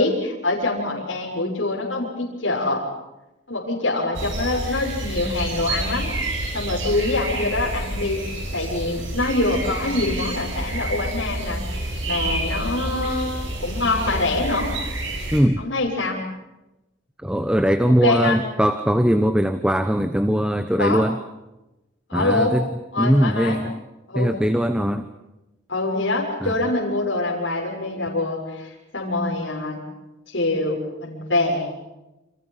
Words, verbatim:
Ở trong Hội An, buổi trưa nó có một cái chợ, có một cái chợ mà trong đó nó nó nhiều hàng đồ ăn lắm. Xong rồi tui với ông vô đó ăn đi, tại vì nó vừa có nhiều món đặc sản ở Quảng Nam nè, mà nó cũng ngon mà rẻ nữa. Ừm. Ông thấy sao? Có ở đây có Ok mua không? có có cái gì mua về làm quà không? Người ta mua chỗ đây Có, luôn. có À, thế, luôn, ừ, thôi thoải thế, mái luôn. thế hợp Ừ. lý luôn rồi. Ừ thì đó, À, vô đó mình mua đồ làm quà luôn đi là vừa. Xong rồi à, chiều mình về.